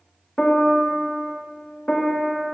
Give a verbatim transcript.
(no speech)